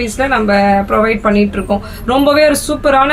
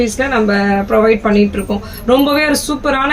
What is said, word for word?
நம்ம ப்ரொவைட் பண்ணிட்டு இருக்கோம். ரொம்பவே ஒரு சூப்பரான